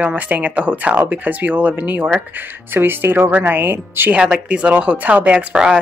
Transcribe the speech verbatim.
and was staying at the hotel because we all live in New York. So we stayed overnight. She had like these little hotel bags for us.